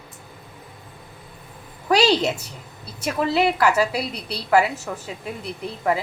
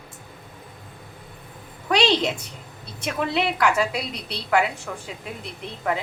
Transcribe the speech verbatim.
হয়েই গেছে। ইচ্ছে করলে কাঁচা তেল দিতেই পারেন, সর্ষের তেল দিতেই পারেন।